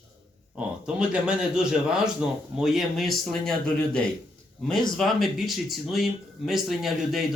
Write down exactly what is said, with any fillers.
О, тому для мене дуже важливо моє мислення до людей. Ми з вами більше цінуємо мислення людей до